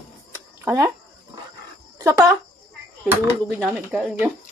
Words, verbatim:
Kaya? Isa pa? Lulugin namin. Kaya